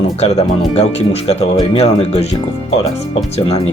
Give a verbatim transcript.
kardamoну, gałki muszkatołowej, mielonych goździków oraz opcjonalnie